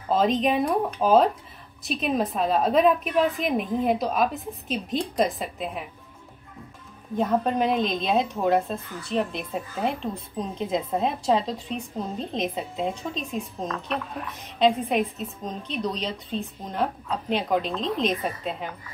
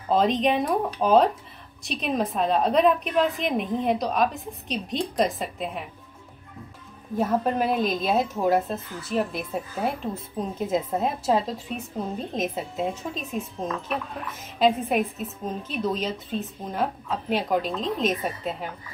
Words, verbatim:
Oregano और chicken मसाला। अगर आपके पास ये नहीं है तो आप इसे स्किप भी कर सकते हैं। यहाँ पर मैंने ले लिया है थोड़ा सा सूजी, आप देख सकते हैं टू स्पून के जैसा है। आप चाहे तो थ्री स्पून भी ले सकते हैं, छोटी सी स्पून की, आपको ऐसी साइज़ की स्पून की दो या थ्री स्पून आप अपने अकॉर्डिंगली ले सकते हैं।